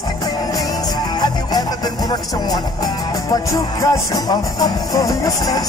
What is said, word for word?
Have you ever been work someone, but you got some up for your snatch?